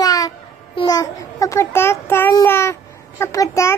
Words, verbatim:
Na, na, apa tanda, apa tanda.